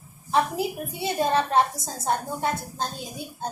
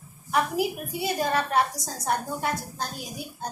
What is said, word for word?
अपनी पृथ्वी द्वारा प्राप्त संसाधनों का जितना ही अधिक